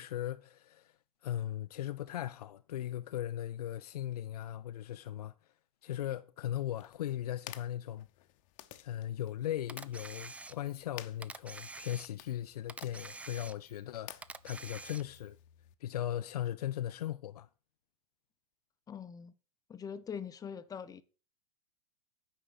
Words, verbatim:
是，嗯，其实不太好，对一个个人的一个心灵啊，或者是什么，其实可能我会比较喜欢那种，嗯，有泪有欢笑的那种偏喜剧一些的电影，会让我觉得它比较真实，比较像是真正的生活吧。嗯，我觉得对你说的有道理。